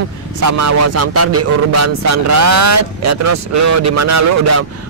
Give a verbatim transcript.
sama Wolverhampton di Urban Sunrise ya, terus lu di mana lu udah